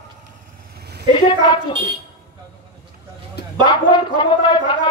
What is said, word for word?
এই যে কারচুপি বাকফল ক্ষমতায় থাকা